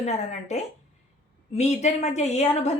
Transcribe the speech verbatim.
ఉన్నారనంటే మీ ఇద్దరి మధ్య ఏ అనుబంధం